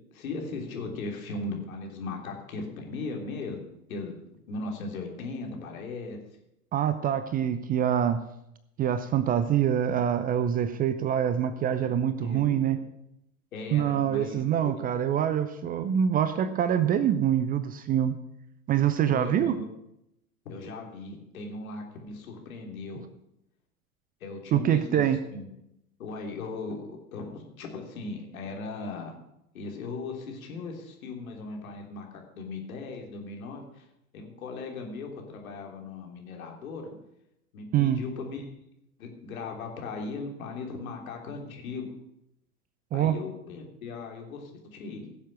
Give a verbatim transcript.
Você assistiu aquele filme do Planeta dos Macacos, que é esse primeiro mesmo? Que é mil novecentos e oitenta, parece. Ah, tá, que, que, a, que as fantasias, a- a- os efeitos lá, as maquiagens eram muito ruins, E né? era, Não, mas esses não, ficou, cara. Eu acho, eu acho que a cara é bem ruim, viu, dos filmes. Mas você já eu, viu? eu, eu já vi. Teve um lá que me surpreendeu. Eu O tinha que que visto uns tem? filmes. Uai, eu, eu, tipo assim, era. esse- Eu assisti esses filmes mais ou menos Planeta do Macaco dois mil e dez, dois mil e nove. Tem um colega meu que eu trabalhava numa mineradora, me Hum. pediu para me g- gravar para ele no Planeta do Macaco antigo. Aí Ó, eu pensei, ah, eu vou assistir.